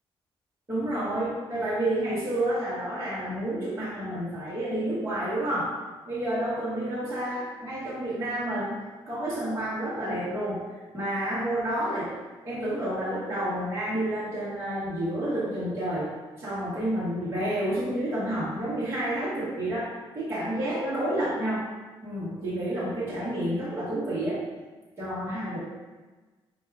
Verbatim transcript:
Đúng rồi, tại tại vì ngày xưa á là rõ ràng là muốn chụp ảnh là mình phải đi nước ngoài, đúng hông? Bây giờ đâu cần đi đâu xa, ngay trong Việt Nam mình có cái sân băng rất là đẹp luôn. Mà á vô đó là em tưởng tượng là lúc đầu mình đang đi lên trên, ơ, giữa lưng chừng trời, xong rồi cái mình vèo xuống dưới tầng hầm giống như hai lái trục vậy đó, cái cảm giác nó đối lập nhau. Ừm, chị nghĩ là một cái trải nghiệm rất là thú vị á, cho hai người.